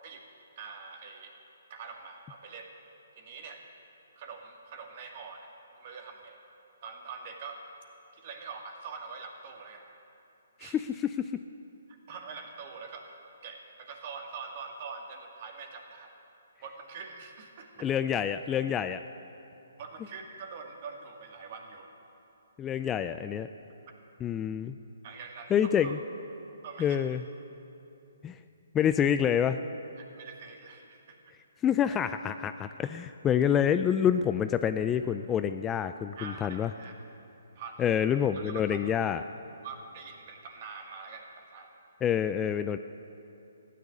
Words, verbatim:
ก็หยิบอ่าไอ้การ์ดออกมาเอาไปเล่นทีนี้เนี่ยขนมขนมในห่อเนี่ยไม่รู้จะทำไงตอนตอนเด็กก็คิดอะไรไม่ออกอ่ะซ่อนเอาไว้หลังตู้อะไรกันซ่อนไว้หลังตู้แล้วก็แกะแล้วก็ซ่อนซ่อนซ่อนซ่อนจนสุดท้ายแม่จับได้มดมันขึ้นเรื่องใหญ่อ่ะเรื่องใหญ่อ่ะมดมันขึ้นก็โดนโดนดุไปหลายวันอยู่เรื่องใหญ่อ่ะอันเนี้ยอืมเฮ้ยเจ๋งเออไม่ได้ซื้ออีกเลยวะไม่ได้ซื้ออีกเลยเหมือนกันเลยรุ่นรุ่นผมมันจะเป็นไอ้นี่คุณโอเดงย่าคุณคุณทันวะเออรุ่นผมเป็นโอเดงย่าได้ยินเป็นตำนานมาแล้วกันเออเออเป็นโอ